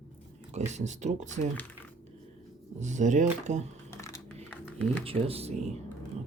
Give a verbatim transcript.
Якась інструкція, зарядка і часи.